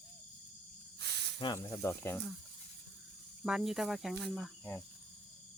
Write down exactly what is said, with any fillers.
งามนะครับดอกแข็งบานอยู่แต่ว่าแข็งมันบ่